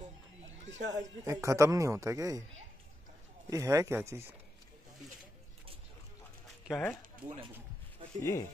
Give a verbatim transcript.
खत्म नहीं होता क्या ये? ये है क्या चीज? क्या है? बून है बून। ये